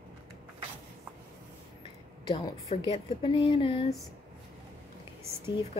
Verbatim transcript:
Don't forget the bananas. Okay, Steve got